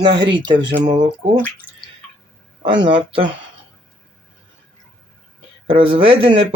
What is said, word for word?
Нагріте вже молоко, а надто розведене.